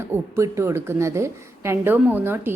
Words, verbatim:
ഉപ്പിട്ട് കൊടുക്കുന്നത്. രണ്ടോ മൂന്നോ ടീ